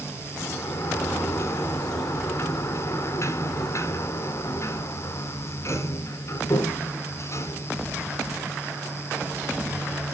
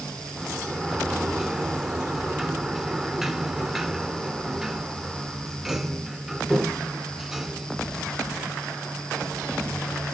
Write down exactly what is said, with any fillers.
(no speech)